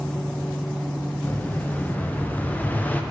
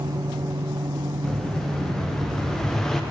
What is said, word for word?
(no speech)